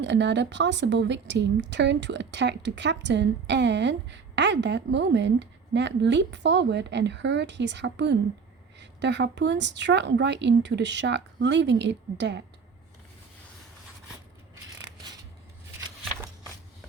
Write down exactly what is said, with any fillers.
another possible victim turned to attack the captain, and at that moment, Ned leaped forward and hurled his harpoon. The harpoon struck right into the shark, leaving it dead.